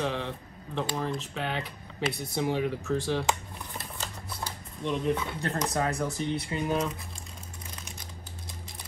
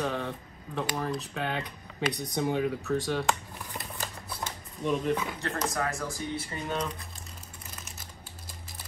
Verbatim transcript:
Uh, the orange back makes it similar to the Prusa. A little bit different size L C D screen though.